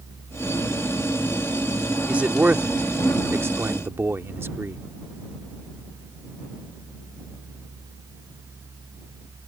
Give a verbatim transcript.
Is it worth it? Exclaimed the boy in his grief.